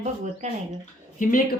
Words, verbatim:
भगवत का नाही ग ही मेकअप